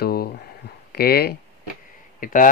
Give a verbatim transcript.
gitu. Oke, kita